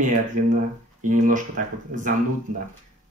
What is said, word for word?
медленно и немножко так вот занудно